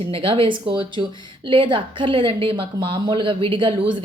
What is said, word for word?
చిన్నగా వేసుకోవచ్చు, లేదా అక్కర్లేదండి మాకు మామూలుగా విడిగా లూజ్